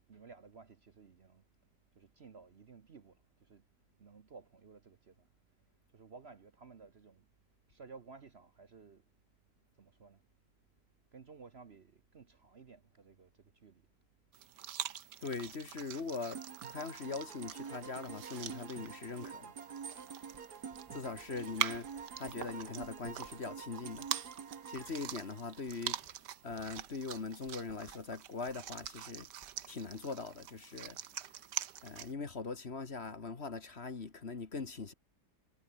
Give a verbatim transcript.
你们俩的关系其实已经就是近到一定地步了，就是能做朋友的这个阶段。就是我感觉他们的这种社交关系上还是怎么说呢，跟中国相比更长一点的这个这个距离。对，就是如果他要是邀请你去他家的话，说明他对你是认可的，至少是你们他觉得你跟他的关系是比较亲近的。其实这一点的话，对于呃对于我们中国人来说，在国外的话其实挺难做到的，就是呃因为好多情况下文化的差异，可能你更倾向